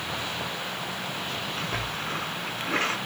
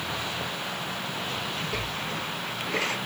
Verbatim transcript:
(no speech)